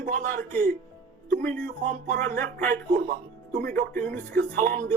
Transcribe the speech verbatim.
বলার কে? তুমি ইউনিফর্ম পরা লেফট রাইট করবা, তুমি ডক্টর ইউনূসকে সালাম